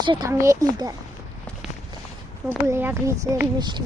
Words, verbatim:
że tam nie idę. W ogóle jak widzę myśli